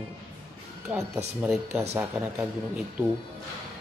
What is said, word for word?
ke atas mereka, seakan-akan gunung itu